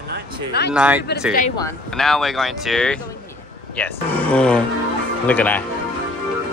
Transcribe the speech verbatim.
Night two. Night, Night two, but two. It's day one. Now we're going to... We're going here. Yes. Oh, look at that.